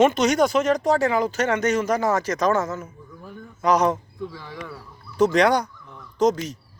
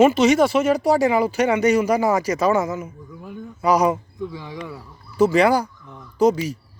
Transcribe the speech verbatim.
ਹੁਣ ਤੁਸੀਂ ਦੱਸੋ ਜਿਹੜੇ ਤੁਹਾਡੇ ਨਾਲ ਉੱਥੇ ਰਹਿੰਦੇ ਸੀ ਹੁੰਦਾ ਨਾਂ ਚੇਤਾ ਹੋਣਾ ਤੁਹਾਨੂੰ? ਆਹੋ ਧੁੱਬਿਆਂ ਦਾ। ਧੁੱਬਿਆਂ ਦਾ? ਧੋਬੀ।